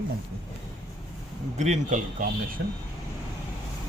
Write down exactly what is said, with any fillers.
Green colour combination.